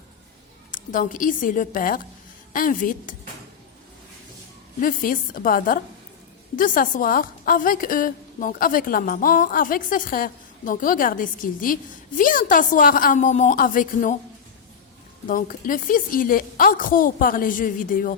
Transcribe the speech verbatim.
Donc ici le père invite le fils Badr de s'asseoir avec eux, donc avec la maman, avec ses frères. Donc regardez ce qu'il dit. Viens t'asseoir un moment avec nous. Donc le fils, il est accro par les jeux vidéo.